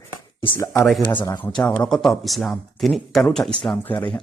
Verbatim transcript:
อิสลามอะไรคือศาสนาของเจ้าเราก็ตอบอิสลามทีนี้การรู้จักอิสลามคืออะไรฮะ